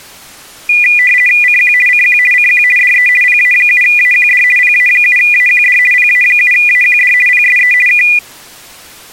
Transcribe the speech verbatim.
(no speech)